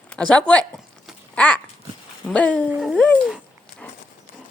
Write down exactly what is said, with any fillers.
เอาซอกกล้วยอ่ะเบ้ย